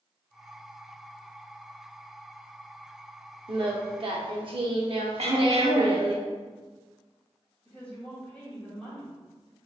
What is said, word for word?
mochaccino, Because you won't pay me the money.